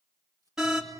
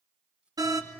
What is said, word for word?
(no speech)